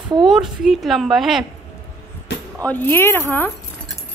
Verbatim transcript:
Four feet लंबा है। और ये रहा